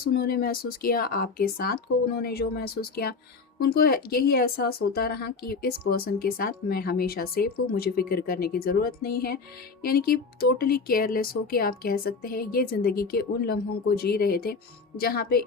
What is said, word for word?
उन्होंने महसूस किया, आपके साथ को उन्होंने जो महसूस किया, उनको यही एहसास होता रहा कि इस पर्सन के साथ मैं हमेशा सेफ हूँ, मुझे फ़िक्र करने की ज़रूरत नहीं है। यानी कि टोटली केयरलेस हो के आप कह सकते हैं ये ज़िंदगी के उन लम्हों को जी रहे थे जहाँ पे